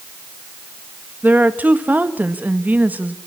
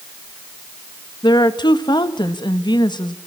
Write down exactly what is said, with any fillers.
There are two fountains in Venus's